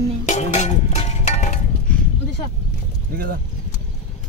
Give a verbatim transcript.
Ini. Udah, Sat. Ini kita.